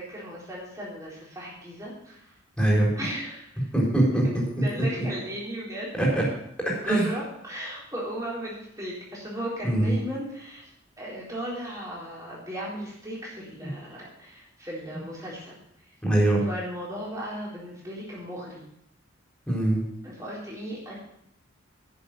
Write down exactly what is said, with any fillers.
فاكر مسلسل سفاح الجيزة؟ ايوه. ده اللي خلّاني بجد أتجرأ وأقوم أعمل steak عشان هو كان أمم. دايمًا آآ طالع بيعمل steak في ال في المسلسل، ايوه. فالموضوع بقى بالنسبة لي كان مُغري. أمم. فقُلت إيه أن